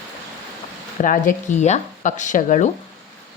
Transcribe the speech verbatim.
ರಾಜಕೀಯ ಪಕ್ಷಗಳು